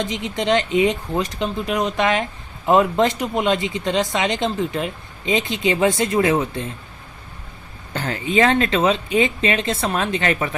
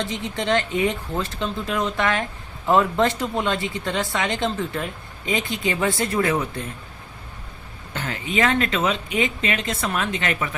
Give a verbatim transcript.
Topology की तरह एक होस्ट कंप्यूटर होता है और बस टोपोलॉजी की तरह सारे कंप्यूटर एक ही केबल से जुड़े होते हैं। यह नेटवर्क एक पेड़ के समान दिखाई पड़ता है।